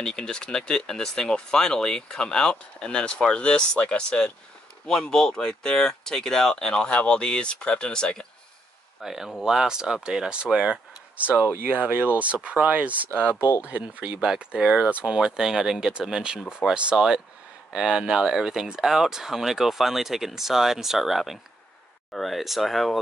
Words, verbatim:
and you can disconnect it and this thing will finally come out. And then as far as this, like I said, one bolt right there, take it out, and I'll have all these prepped in a second. Alright, and last update, I swear. So you have a little surprise uh, bolt hidden for you back there. That's one more thing I didn't get to mention before I saw it. And now that everything's out, I'm going to go finally take it inside and start wrapping. Alright, so I have all